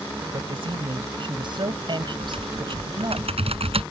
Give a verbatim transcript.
But this evening she was so anxious that she could not.